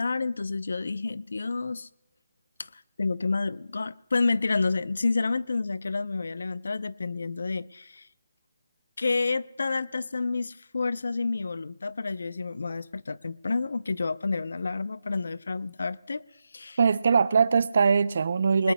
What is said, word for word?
entonces yo dije, Dios, tengo que madrugar. Pues mentira, no sé, sinceramente no sé a qué horas me voy a levantar dependiendo de qué tan altas están mis fuerzas y mi voluntad para yo decir, me voy a despertar temprano o que yo voy a poner una alarma para no defraudarte. Pues es que la plata está hecha, uno y lo